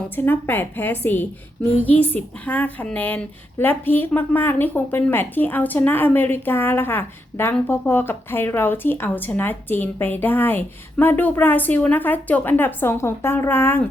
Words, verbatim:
ชนะแปดแพ้สี่มียี่สิบห้าคะแนนและพีคมากๆนี่คงเป็นแมตช์ที่เอาชนะอเมริกาละค่ะดังพอๆกับไทยเราที่เอาชนะจีนไปได้มาดูบราซิลนะคะจบอันดับสองของตาราง